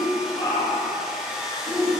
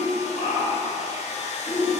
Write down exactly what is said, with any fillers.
(no speech)